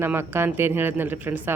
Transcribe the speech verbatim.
ನಮ್ಮ ಅಕ್ಕ ಅಂತ ಏನು ಹೇಳಿದ್ನಲ್ರಿ ಫ್ರೆಂಡ್ಸ್,